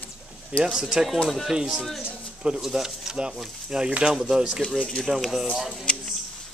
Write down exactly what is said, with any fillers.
Yeah, so take one of the peas and put it with that that one. Yeah, you're done with those. Get rid. You're done with those.